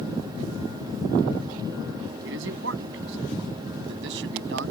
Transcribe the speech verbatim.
It is important that this should be done